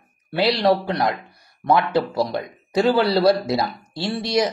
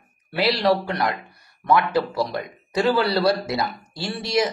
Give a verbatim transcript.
மேல் நோக்கு நாள், மாட்டுப் பொங்கல், திருவள்ளுவர் தினம், இந்திய